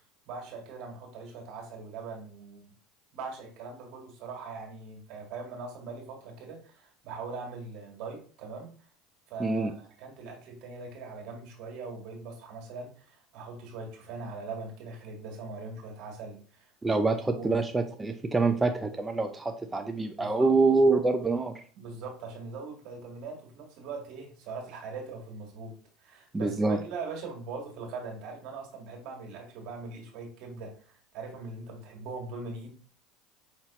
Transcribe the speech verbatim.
بعشق كده لما احط عليه شويه عسل ولبن، وبعشق الكلام ده كله الصراحه يعني. فا- فاهم، انا اصلا بقالي فتره كده بحاول اعمل دايت، تمام. امم. فركنت الاكل التاني ده كده على جنب شويه، وبقيت بصحى مثلا احط شويه شوفان على لبن كده خالي الدسم، وعليهم شويه عسل. لو بقى تحط بقى شوية في كمان فاكهة كمان، لو اتحطت عليه بيبقى بالظبط. اوه ضرب نار. بالظبط عشان نزود فيتامينات، وفي نفس الوقت ايه السعرات الحراريه تبقى في المظبوط. بس الحاجات دي بالظبط. بقى يا باشا بتبوظه في الغدا. انت عارف ان انا اصلا بحب اعمل الاكل، وبعمل ايه شويه كبده. انت عارفهم اللي انت بتحبهم دول من ايدي.